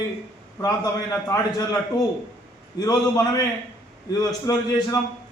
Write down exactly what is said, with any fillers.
ప్రాంతమైన తాడిచెర్ల టూ ఈరోజు మనమే ఇది ఎక్స్ప్లోర్ చేసినాం.